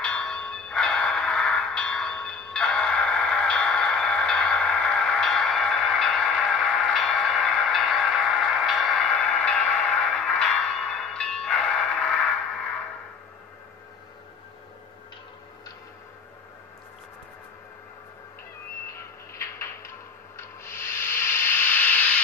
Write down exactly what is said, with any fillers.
(no speech)